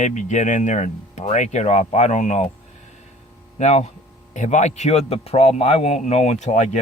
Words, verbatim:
maybe get in there and break it off. I don't know. Now, have I cured the problem? I won't know until I get